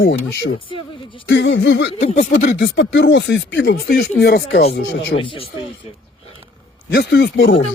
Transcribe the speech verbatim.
Он еще. Ты, вы, вы, вы, ты посмотри, ты с папиросой и с пивом стоишь, мне рассказываешь о чем. Я стою с мороженым.